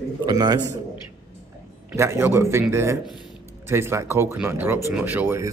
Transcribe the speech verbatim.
But nice. That yogurt thing there tastes like coconut drops. I'm not sure what it is.